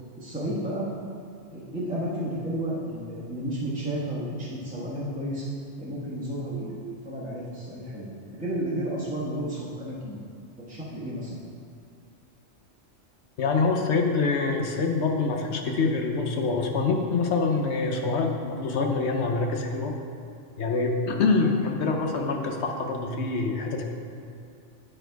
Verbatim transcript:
الصعيد بقى ايه الاماكن الحلوه اللي مش متشافه ومش متسوق لها كويس اللي ممكن نزورها ونتفرج عليها في الصعيد حلو غير غير اسوان والاقصر والاماكن دي؟ ترشح لي ايه مثلا؟ يعني هو الصعيد الصعيد برضه ما فيهاش كتير غير الأقصر وأسوان، ممكن مثلا سوهاج برضه سوهاج مليانة مراكز حلوة، يعني عندنا مثلا مركز تحت برضه فيه حتت